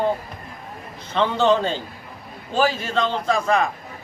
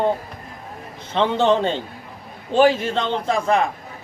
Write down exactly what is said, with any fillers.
সন্দেহ নেই ওই রেজাউল চাচা